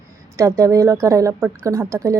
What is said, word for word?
त्या त्या वेळेला करायला पटकन हाताखाली